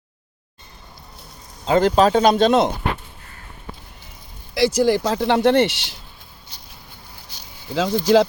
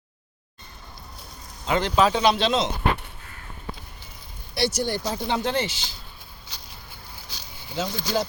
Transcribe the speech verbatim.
আর এই পাহাড়টার নাম জানো? এই ছেলে, এই পাহাড়টার নাম জানিস? এটা আমাদের জিলাপি